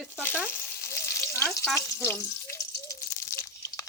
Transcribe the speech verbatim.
তেজপাতা আর পাঁচ ফোড়ন।